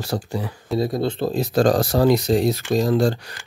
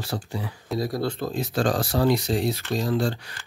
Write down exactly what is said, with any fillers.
सकते हैं। देखिए दोस्तों, इस तरह आसानी से इसके अंदर